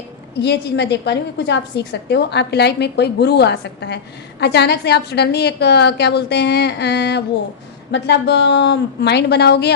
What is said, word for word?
ये चीज़ मैं देख पा रही हूँ कि कुछ आप सीख सकते हो, आपकी लाइफ में कोई गुरु आ सकता है। अचानक से आप सडनली एक क्या बोलते हैं वो मतलब माइंड बनाओगे